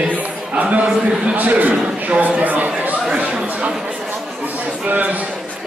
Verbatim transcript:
And number fifty-two, Short Expressions. This is the first